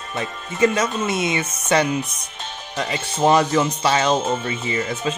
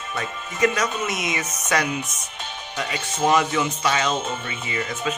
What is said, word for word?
Like, you can definitely sense uh, Exwasion style over here, especially